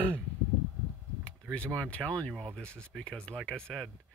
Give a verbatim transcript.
The reason why I'm telling you all this is because, like I said,